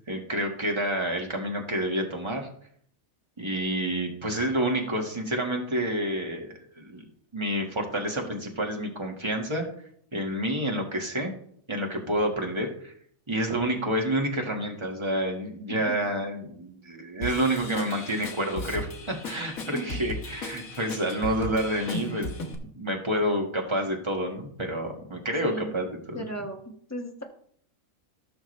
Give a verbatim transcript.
Eh, creo que era el camino que debía tomar y pues es lo único. Sinceramente, mi fortaleza principal es mi confianza en mí, en lo que sé y en lo que puedo aprender. Y es lo único, es mi única herramienta. O sea, ya es lo único que me mantiene cuerdo, creo. Porque pues al no dudar de mí, pues me puedo capaz de todo, ¿no? Pero me creo capaz de todo. Pero pues